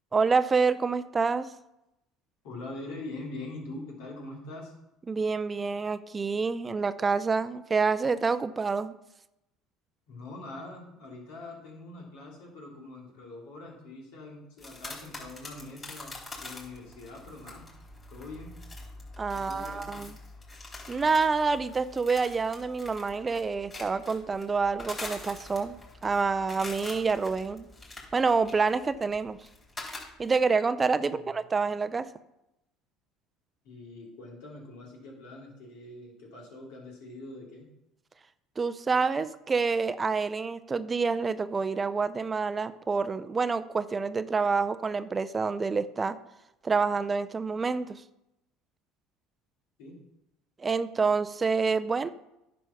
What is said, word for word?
Hola Fer, ¿cómo estás? Hola, Bere, bien, bien. ¿Y tú qué tal? ¿Cómo estás? Bien, bien, aquí en la casa. ¿Qué haces? ¿Estás ocupado? No, nada. Ahorita tengo una clase, pero como dentro de dos horas estoy sen- acá sentado en una mesa de la universidad, pero nada, todo bien. ¿Y tú qué Ah, haces? nada, ahorita estuve allá donde mi mamá y le estaba contando algo que me pasó a, a mí y a Rubén. Bueno, planes que tenemos. Y te quería contar a ti porque no estabas en la casa. Y cuéntame, ¿cómo así que planes? ¿Qué, qué pasó? ¿Qué han decidido de qué? Tú sabes que a él en estos días le tocó ir a Guatemala por, bueno, cuestiones de trabajo con la empresa donde él está trabajando en estos momentos. ¿Sí? Entonces, bueno.